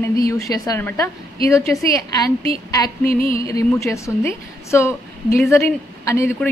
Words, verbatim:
అనేది యూజ్ చేస్తారనమాట. ఇది వచ్చేసి యాంటీ యాక్నీని రిమూవ్ చేస్తుంది. సో గ్లిజరిన్ అనేది కూడా